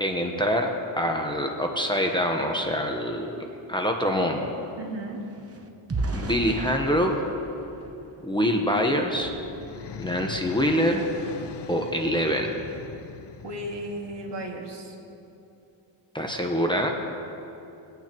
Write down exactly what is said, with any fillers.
en entrar al Upside Down, o sea, al, al otro mundo. Uh-huh. Billy Hangrove, Will Byers, Nancy Wheeler o Eleven. Will Byers. ¿Estás segura?